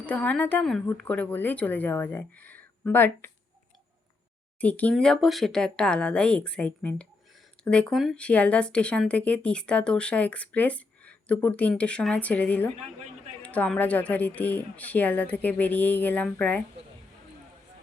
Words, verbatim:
তো হয় না তেমন হুট করে বললেই চলে যাওয়া যায়। বাট সিকিম যাব সেটা একটা আলাদাই এক্সাইটমেন্ট। তো দেখুন শিয়ালদা স্টেশন থেকে তিস্তা তোরসা এক্সপ্রেস দুপুর তিনটের সময় ছেড়ে দিল। তো আমরা যথারীতি শিয়ালদা থেকে বেরিয়েই গেলাম প্রায়।